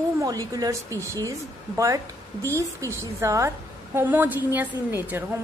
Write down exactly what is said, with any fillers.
two molecular species, but these species are homogeneous in nature.